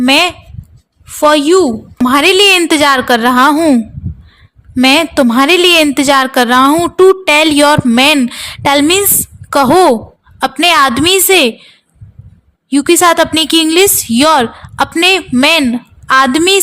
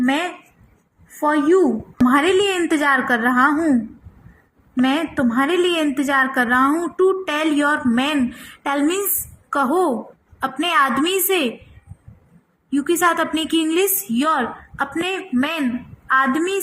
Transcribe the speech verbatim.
मैं for you तुम्हारे लिए इंतजार कर रहा हूँ। मैं तुम्हारे लिए इंतजार कर रहा हूँ। To tell your man, tell means कहो अपने आदमी से, यू के साथ अपने की इंग्लिश योर, अपने मैन आदमी